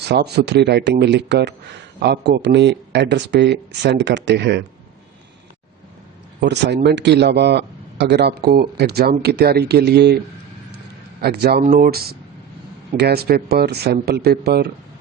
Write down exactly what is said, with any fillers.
साफ़ सुथरी राइटिंग में लिखकर आपको अपने एड्रेस पे सेंड करते हैं। और असाइनमेंट के अलावा अगर आपको एग्ज़ाम की तैयारी के लिए exam notes, gas paper, sample paper